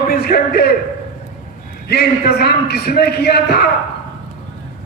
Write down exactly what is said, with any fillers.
चौबीस घंटे ये इंतजाम किसने किया था?